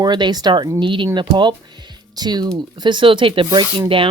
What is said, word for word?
before they start kneading the pulp to facilitate the breaking down